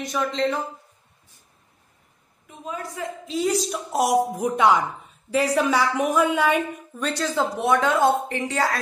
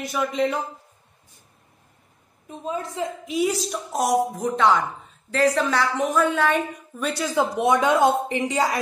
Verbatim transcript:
Screenshot ले लो। Towards the east of Bhutan there is the McMahon line which is the border of India and